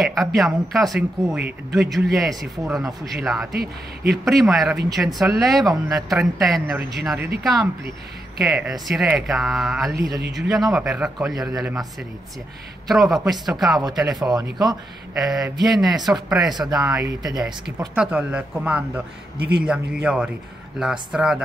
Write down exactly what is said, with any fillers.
Abbiamo un caso in cui due giuliesi furono fucilati. Il primo era Vincenzo Alleva, un trentenne originario di Campli, che eh, si reca al lido di Giulianova per raccogliere delle masserizie. Trova questo cavo telefonico, eh, viene sorpreso dai tedeschi, portato al comando di Viglia Migliori, la strada